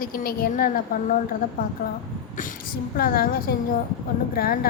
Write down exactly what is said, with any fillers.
இதுக்கு இன்றைக்கி என்னென்ன பண்ணோன்றதை பார்க்கலாம். சிம்பிளாக தாங்க செஞ்சோம், ஒன்றும் கிராண்டாக